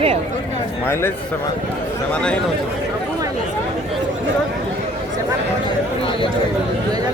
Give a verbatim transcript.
mileage समान ही